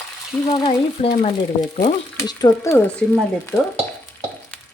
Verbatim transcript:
ಇವಾಗ ಈ ಫ್ಲೇಮಲ್ಲಿಡಬೇಕು. ಇಷ್ಟೊತ್ತು ಸಿಮ್ಮಲ್ಲಿಟ್ಟು